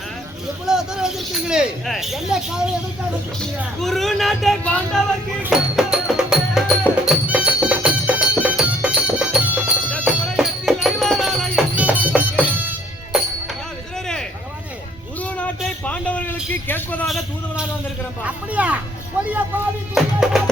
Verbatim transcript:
எவ்வளவு தூரம் வந்திருக்கீங்களே, என்ன காரணம், எதற்காக வந்திருக்கீங்க? குரு நாட்டை பாண்டவர்க்கு பாண்டவர்களுக்கு கேட்பதாக தூதுவனாக வந்திருக்கிறேன். அப்படியா?